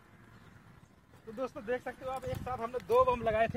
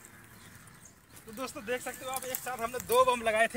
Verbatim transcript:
तो दोस्तों देख सकते हो आप, एक साथ हमने दो बम लगाए थे।